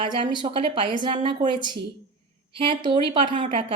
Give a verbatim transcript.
আজ আমি সকালে পায়েস রান্না করেছি। হ্যাঁ, তোরই পাঠানো টাকা।